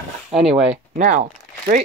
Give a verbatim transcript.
Anyway, now, straight